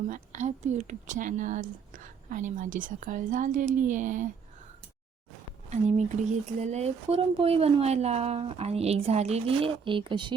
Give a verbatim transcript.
माय app YouTube channel. आणि माझी सकाळ झालेली आहे आणि मी इकडे घेतलेलं आहे पुरणपोळी बनवायला. आणि एक झालेली आहे, एक अशी